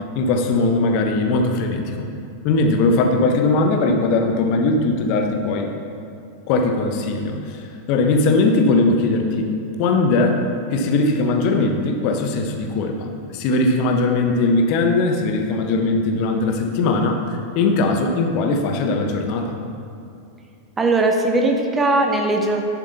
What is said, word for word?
in questo mondo magari molto frenetico. Non niente, volevo farti qualche domanda per inquadrare un po' meglio il tutto e darti poi qualche consiglio. Allora, inizialmente volevo chiederti quando è che si verifica maggiormente questo senso di colpa. Si verifica maggiormente il weekend, si verifica maggiormente durante la settimana e in caso in quale fascia della giornata? Allora, si verifica nelle giornate